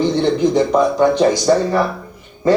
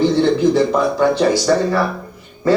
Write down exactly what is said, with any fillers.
Really review their franchise. Dahil nga,